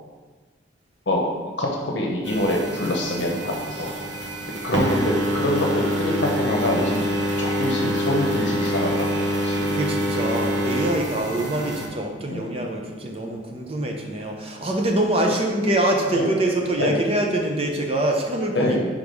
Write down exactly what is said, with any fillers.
뭐 카투법이 이, 이 노래 불렀으면 하면서 그런 것들 그런 것들이 있다는 건 조금씩 소문이 있어요. 이게 진짜 에이아이가 음악에 진짜 어떤 영향을 줄지 너무 궁금해지네요. 아 근데 너무 아쉬운 게 아 진짜 이거에 대해서 또 이야기를 해야 되는데 제가 시간을 네.